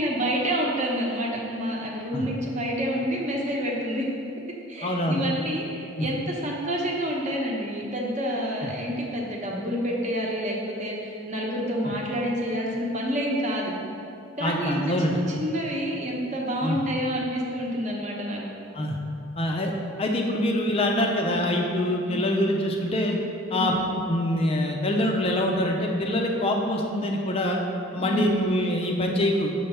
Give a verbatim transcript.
బయటే ఉంటుందనమాట. మా అంటే రూమ్ నుంచి బయటే ఉండి మెసేజ్ పెడుతుంది. అవునవును. ఇవన్నీ హ్మ్. ఎంత సంతోషంగా ఉంటాయోనండి. పెద్ద హ్మ్. ఏంటి పెద్ద డబ్బులు పెట్టేయాలి, లేకపోతే నలుగురితో హ్మ్. మాట్లాడి చేయాల్సిన పనులేం కాదు. కాదు కానీ కాదు. ఇంత చిన్న అవునండి. చిన్నవి ఎంత హ్మ్. బావుంటాయో అనిపిస్తూ ఉంటుందనమాట నాకు. ఆ! ఆ! అయి అయితే ఇప్పుడు మీరు ఇలా అన్నారు కదా! ఇప్పుడు హ్మ్. పిల్లల గురించి చూసుకుంటే ఆహ్, హ్మ్. ఆహ్, తల్లిదండ్రులు ఎలా ఉంటారంటే పిల్లలకి కోపం వస్తుందని కూడా మళ్ళీ హ్మ్. నువ్వు ఈ పని చేయకు